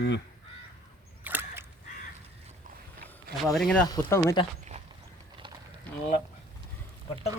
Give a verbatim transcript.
അപ്പോൾ അവരിങ്ങനെ കുത്ത നിന്നിട്ടാ നല്ല പെട്ടെന്ന്